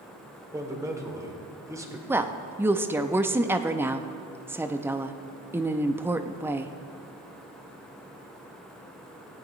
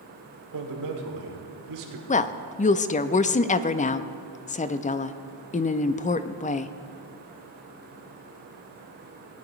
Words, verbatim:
Fundamentally, this could... Well, you'll stare worse than ever now, said Adela, in an important way.